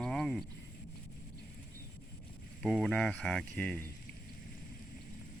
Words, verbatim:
น้องปูนาคาเค